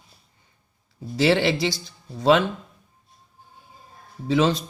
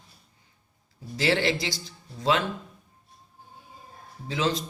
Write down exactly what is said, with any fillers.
there exists one belongs